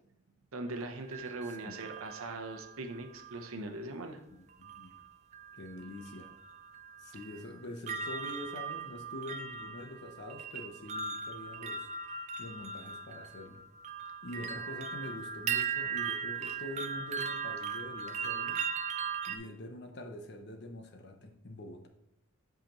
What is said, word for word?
donde la gente se reúne a hacer asados, picnics los fines de semana. Qué delicia. Sí, eso, pues estos días, ¿sabes? No estuve en ninguno de los asados, pero sí vi que había los, los montajes para hacerlo. Y otra cosa que me gustó mucho, y yo creo que todo el mundo en el país debería hacerlo, y es ver un atardecer desde Monserrate, en Bogotá.